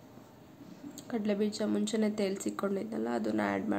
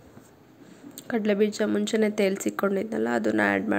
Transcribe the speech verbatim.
ಕಡಲೆಬೀಜ ಮುಂಚೆನೇ ತೇಲ್ಸಿಕೊಂಡಿದ್ನಲ್ಲ ಅದನ್ನು ಆ್ಯಡ್